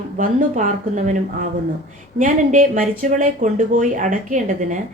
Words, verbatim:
വന്നു പാർക്കുന്നവനും ആകുന്നു. ഞാൻ എൻ്റെ മരിച്ചവളെ കൊണ്ടുപോയി അടക്കേണ്ടതിന്